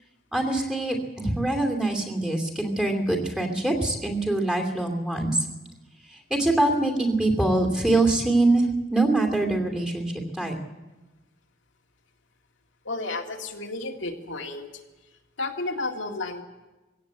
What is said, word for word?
Honestly, recognizing this can turn good friendships into lifelong ones. It's about making people feel seen no matter the relationship type. Well, yeah, that's really a good point. Talking about love language.